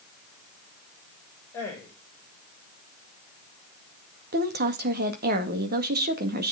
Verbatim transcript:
Billy tossed her head airily, though she shook in her